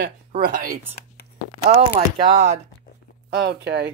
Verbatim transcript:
Right. Oh my god. Okay.